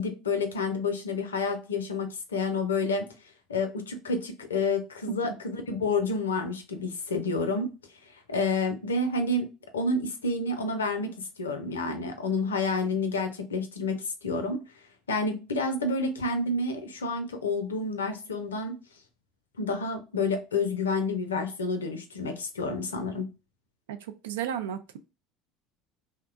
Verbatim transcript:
gidip böyle kendi başına bir hayat yaşamak isteyen o böyle e, uçuk kaçık e, kıza kıza bir borcum varmış gibi hissediyorum. E, ve hani onun isteğini ona vermek istiyorum yani. Onun hayalini gerçekleştirmek istiyorum. Yani biraz da böyle kendimi şu anki olduğum versiyondan daha böyle özgüvenli bir versiyona dönüştürmek istiyorum sanırım. Ya çok güzel anlattım.